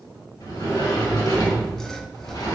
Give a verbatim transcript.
(no speech)